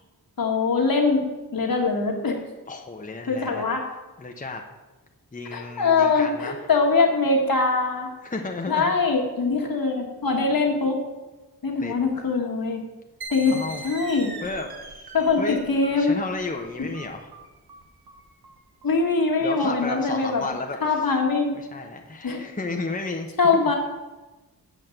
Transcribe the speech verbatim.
เขาเล่นเลดเดอร์เลิร์ดโอ้โหเล่นรู้จักว่ารู้จักยิงยิงกันนะโซเวียตอเมริกาใช่อันนี้คือพอได้เล่นปุ๊บเล่นทั้งวันทั้งคืนเลยติดใช่เพื่อเพื่อติดเกมฉันทำอะไรอยู่อย่างนี้ไม่มีหรอไม่มีไม่มีผมเป็นตั้งแต่แบบข้าวพันไม่ไม่ใช่แหละไม่มีไม่มีเช่าปะ